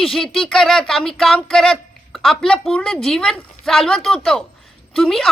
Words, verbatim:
शेती करत आम्ही काम करत आपलं पूर्ण जीवन चालवत होतो. तुम्ही